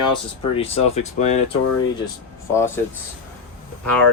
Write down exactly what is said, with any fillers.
else is pretty self-explanatory, just faucets, the power